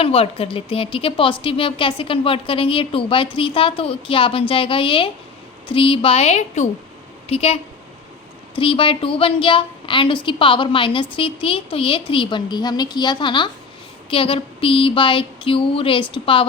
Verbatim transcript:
Convert कर लेते हैं, ठीक है। पॉजिटिव में अब कैसे कन्वर्ट करेंगे, ये टू बाई थ्री था तो क्या बन जाएगा ये थ्री बाई टू, ठीक है। थ्री बाई टू बन गया एंड उसकी पावर माइनस थ्री थी तो ये थ्री बन गई। हमने किया था ना कि अगर p by Q rest power